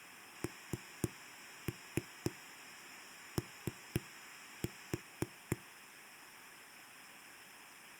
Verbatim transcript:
(no speech)